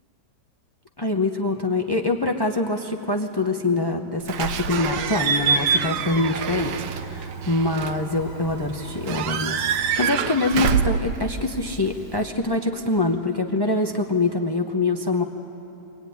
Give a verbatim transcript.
Ai, é muito bom também. Eu, eu, por acaso, eu gosto de quase tudo, assim, da, dessa parte culinária. Claro, né? Eu não gosto daquelas coisas muito diferentes. Mas eu, eu adoro sushi, eu adoro mesmo. Mas acho que é a mesma questão. Eu acho que sushi, acho que tu vai te acostumando, porque a primeira vez que eu comi também, eu comi o salmão.